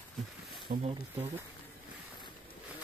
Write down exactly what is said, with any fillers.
Om har du stavat?